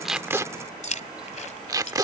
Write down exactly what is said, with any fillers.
(no speech)